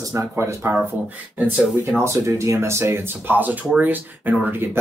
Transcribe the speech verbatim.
it's not quite as powerful. And so we can also do D M S A in suppositories in order to get better